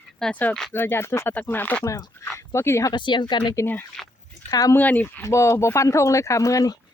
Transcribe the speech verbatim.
น่าชอบเราอยากตัวสตักน้ำตกน้ำว่ากินเขาก็เสียกันได้กินเนี่ยขาเมื่อนี่บ่บ่ฟันธงเลยขาเมื่อนี่